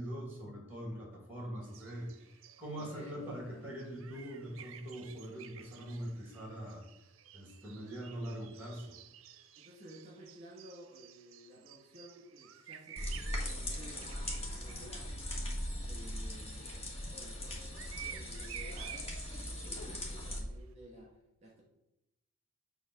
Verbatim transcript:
sobre todo en plataformas, hacer cómo hacerle para que pegue en YouTube, de pronto poder empezar a monetizar a este, mediano o largo plazo. Entonces está perfilando eh, la producción ya se